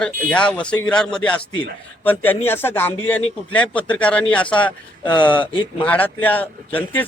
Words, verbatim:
ह्या वसई विरारमध्ये असतील, पण त्यांनी असा गांभीर्याने कुठल्याही पत्रकारांनी असा एक म्हाडातल्या जनतेचा